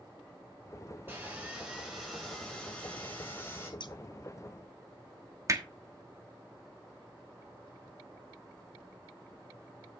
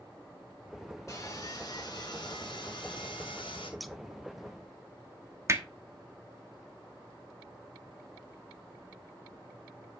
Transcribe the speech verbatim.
(no speech)